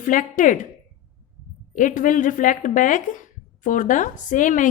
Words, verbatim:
reflected, it will reflect back for the same angle.